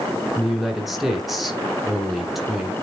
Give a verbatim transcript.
In the United States, only twenty